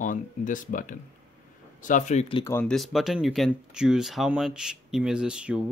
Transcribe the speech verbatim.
on this button. So after you click on this button, you can choose how much images you